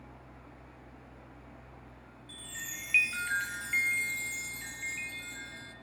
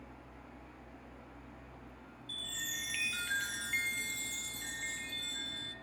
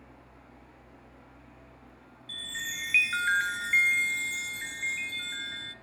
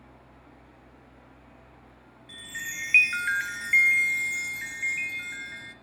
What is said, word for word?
(no speech)